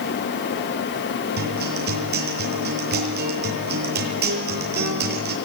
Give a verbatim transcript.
(no speech)